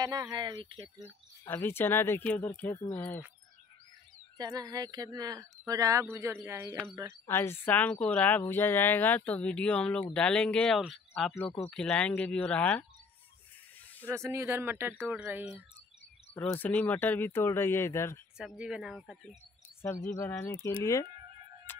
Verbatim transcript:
चना है अभी खेत में। अभी चना देखिए उधर खेत में है, चना है खेत में, हो रहा भूजा जाए। अब आज शाम को रहा भूजा जाएगा तो वीडियो हम लोग डालेंगे और आप लोग को खिलाएंगे भी। हो रहा रोशनी उधर मटर तोड़ रही है, रोशनी मटर भी तोड़ रही है इधर, सब्जी बनाने खातिर, सब्जी बनाने के लिए।